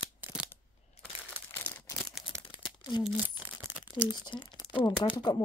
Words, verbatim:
And then this, these two. Oh, I'm glad I've got more.